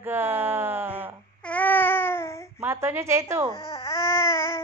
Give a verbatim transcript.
Matanya cak itu.